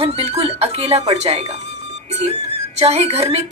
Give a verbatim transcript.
बिल्कुल अकेला पड़ जाएगा। इसलिए चाहे घर में